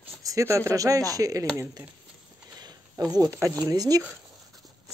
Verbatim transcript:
Светоотражающие элементы. Вот один из них.